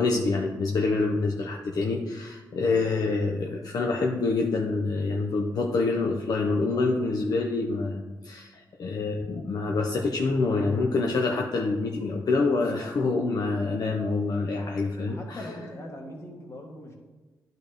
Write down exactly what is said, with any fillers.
نسبي يعني بالنسبة لي غير بالنسبة لحد تاني. آآ فأنا باحب جدًا يعني بافضّل جدًا الoffline والonline بالنسبة لي ما آآ ما باستفدش منه يعني ممكن أشغّل حتى الmeeting أو كده و وأقوم أنام وأقوم أعمل أي حاجة فاهم؟ حتى لو كنت قاعد على الmeeting برضه مش